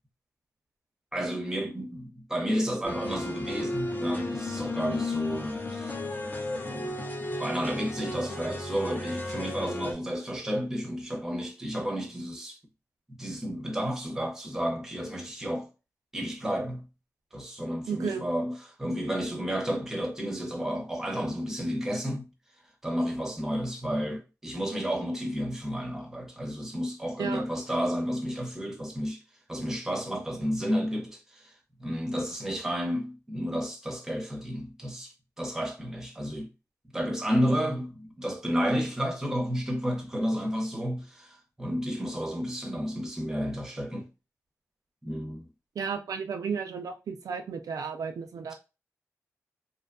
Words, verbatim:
Also mir, bei mir ist das einfach immer so gewesen. Ja, das ist auch gar nicht so. Bei anderen winkt sich das vielleicht so, aber ich, für mich war das immer so selbstverständlich und ich habe auch nicht, ich habe auch nicht dieses, diesen Bedarf so gehabt zu sagen, okay, jetzt möchte ich hier auch ewig bleiben. Das, sondern für mich Okay. war irgendwie, wenn ich so gemerkt habe, okay, das Ding ist jetzt aber auch einfach so ein bisschen gegessen, dann mache ich was Neues, weil ich muss mich auch motivieren für meine Arbeit. Also es muss auch Ja. irgendetwas da sein, was mich erfüllt, was mich, was mir Spaß macht, was einen Sinn ergibt. Ähm, Das ist nicht rein nur das, das Geld verdienen. Das, das reicht mir nicht. Also da gibt es andere, das beneide ich vielleicht sogar auch ein Stück weit, die können das einfach so. Und ich muss aber so ein bisschen, da muss ein bisschen mehr hinterstecken. Hm. Ja, vor allem, die verbringen ja schon doch viel Zeit mit der Arbeit, dass man da